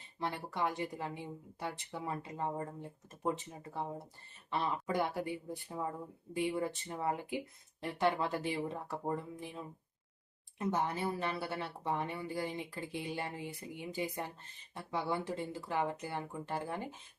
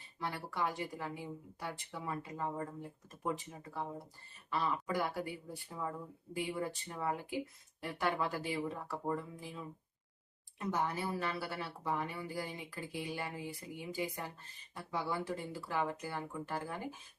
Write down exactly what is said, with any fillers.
మనకు కాలు చేతులు అన్ని తరచుగా మంటలు రావడం, లేకపోతే పొడిచినట్టు కావడం, ఆ అప్పటిదాకా దేవుడు వచ్చిన వాడు దేవుడు వచ్చిన వాళ్ళకి తర్వాత దేవుడు రాకపోవడం, నేను బాగానే ఉన్నాను కదా, నాకు బాగానే ఉంది కదా, నేను ఎక్కడికి వెళ్ళాను, అసలు ఏం చేశాను, నాకు భగవంతుడు ఎందుకు రావట్లేదు అనుకుంటారు. కానీ